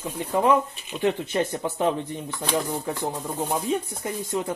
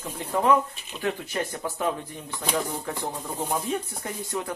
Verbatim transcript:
комплектовал. Вот эту часть я поставлю где-нибудь на газовый котел на другом объекте, скорее всего, это